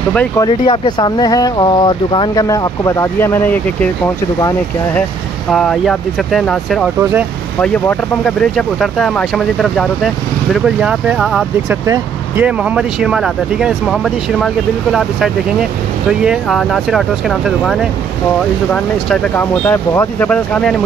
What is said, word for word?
तो भाई क्वालिटी आपके सामने है और दुकान का मैं आपको बता दिया मैंने ये कि, कि कौन सी दुकान है क्या है। आ, ये आप देख सकते हैं नासिर ऑटोज़ है और ये वाटर पम्प का ब्रिज जब उतरता है हम आयशा मस्जिद की तरफ जा रहे होते हैं, बिल्कुल यहाँ पे आ, आप देख सकते हैं ये मोहम्मदी शीरमाल आता है, ठीक है। इस मोहम्मदी शीरमाल के बिल्कुल आप इस साइड देखेंगे तो ये आ, नासिर ऑटोज़ के नाम से दुकान है और इस दुकान में इस टाइप का काम होता है, बहुत ही ज़बरदस्त काम है। यानी